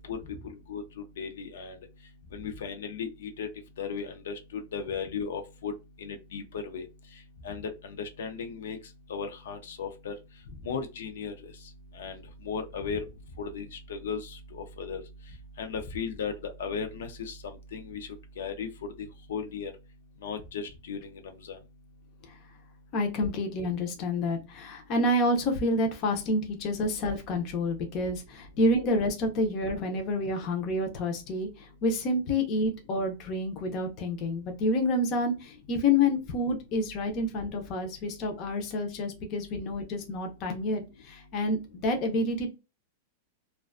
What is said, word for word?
poor people go through daily. And when we finally eat at iftar, we understood the value of food in a deeper way, and that understanding makes our hearts softer, more generous, and more aware for the struggles of others. And I feel that the awareness is something we should carry for the whole year, not just during Ramzan. I completely understand that. And I also feel that fasting teaches us self control because during the rest of the year, whenever we are hungry or thirsty, we simply eat or drink without thinking. But during Ramzan, even when food is right in front of us, we stop ourselves just because we know it is not time yet. And that ability